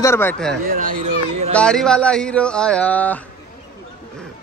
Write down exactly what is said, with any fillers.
इधर बैठे हैं, दाढ़ी वाला हीरो आया।